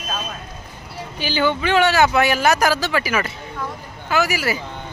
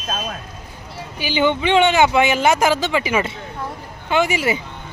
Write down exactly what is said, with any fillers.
ಇಲ್ಲಿ ಹುಬ್ಳಿ ಒಳಗೆ ಹಬ್ಬ ಎಲ್ಲ ಥರದ್ದು ಬಟ್ಟೆ ನೋಡ್ರಿ, ಹೌದಿಲ್ರಿ?